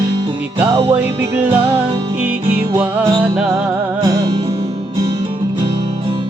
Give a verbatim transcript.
kung ikaw ay biglang iiwanan.